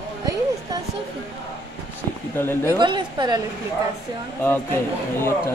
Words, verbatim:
Ahí está Sofi. Sí, quítale el dedo. Igual es para la explicación. Ok, ahí está.